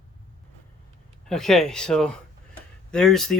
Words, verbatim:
Okay, so there's the